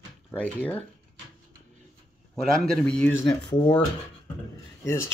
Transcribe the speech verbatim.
right here. What I'm going to be using it for is